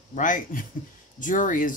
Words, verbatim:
right? Jewelry is